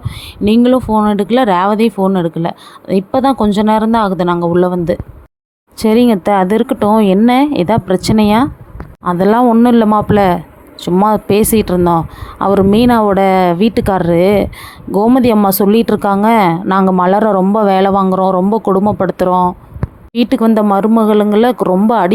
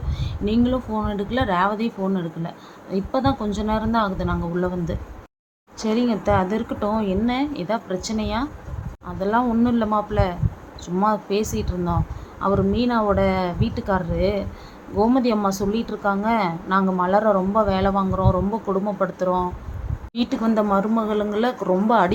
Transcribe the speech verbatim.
நீங்களும் ஃபோன் எடுக்கல, ரேவதி ஃபோன் எடுக்கலை. இப்போ தான் கொஞ்ச நேரம் தான் ஆகுது நாங்கள் உள்ளே வந்து. சரிங்க அத்தை, அது இருக்கட்டும். என்ன ஏதா பிரச்சனையா? அதெல்லாம் ஒன்றும் இல்லை மாப்பிள்ள, சும்மா பேசிகிட்டு இருந்தோம். அவர் மீனாவோட வீட்டுக்காரரு கோமதி அம்மா சொல்லிகிட்டு இருக்காங்க, நாங்கள் மலரை ரொம்ப வேலை வாங்குகிறோம், ரொம்ப கொடுமைப்படுத்துகிறோம், வீட்டுக்கு வந்த மருமகளுங்களை ரொம்ப அடி